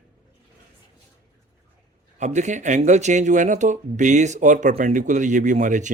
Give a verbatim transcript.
अब देखें angle change हुआ है ना, तो बेस और परपेंडिकुलर ये भी हमारे चेंज